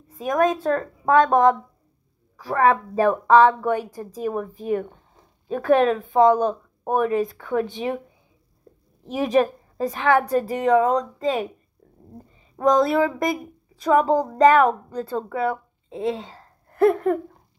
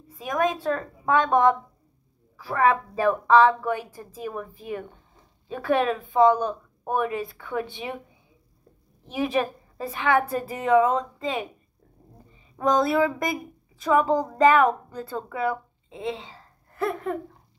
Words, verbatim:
See you later. Bye, Mom. Crap, now I'm going to deal with you. You couldn't follow orders, could you? You just had to do your own thing. Well, you're in big trouble now, little girl.